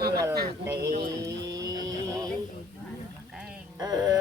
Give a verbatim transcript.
Day.